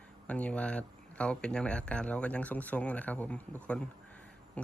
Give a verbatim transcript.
วันนี้ว่าเราเป็นยังไงอาการเราก็ยังทรงๆแหละครับผมทุกคน